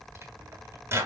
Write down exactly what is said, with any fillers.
(no speech)